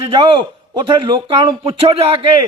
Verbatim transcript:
ਜਾਓ, ਉੱਥੇ ਲੋਕਾਂ ਨੂੰ ਪੁੱਛੋ ਜਾ ਕੇ